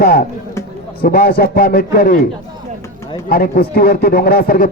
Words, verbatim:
सुभाष अप्पा मेटकरी आणि कुस्तीवरती डोंगरासारखे